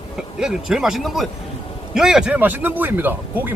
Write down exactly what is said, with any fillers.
얘들 제일 맛있는 부위, 여기가 제일 맛있는 부위입니다. 고기